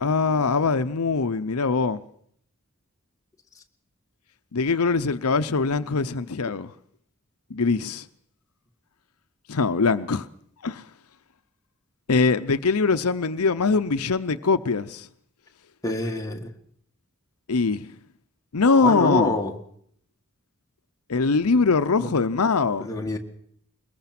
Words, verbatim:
Ah, Ava de Movie, mirá vos. ¿De qué color es el caballo blanco de Santiago? Gris. No, blanco. Eh, ¿De qué libros se han vendido más de un billón de copias? Eh... Y... ¡No! Ah, no. El libro rojo de Mao. No tengo ni idea.